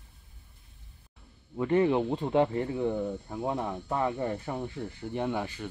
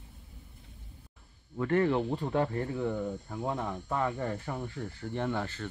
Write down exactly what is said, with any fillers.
我这个无土栽培这个甜瓜呢，大概上市时间呢是